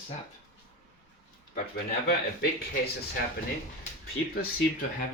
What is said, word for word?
sap. But whenever a big case is happening, people seem to have